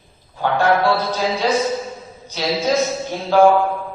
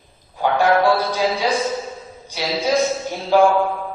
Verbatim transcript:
What are those changes? Changes in the